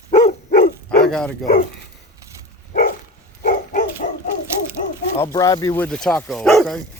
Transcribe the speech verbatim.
I gotta go. I'll bribe you with the taco, okay?